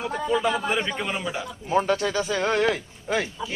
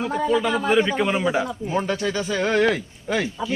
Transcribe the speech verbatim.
পোলটা মতো ধরে ভিক্ষা মানম বেটা মনটা চাইতাছে এই এই এই